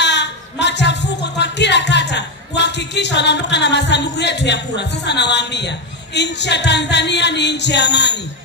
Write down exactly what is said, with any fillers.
machafuko kwa kila kata kuhakikisha wanaondoka na masanduku yetu ya kura. Sasa nawaambia, nchi ya Tanzania ni nchi ya amani.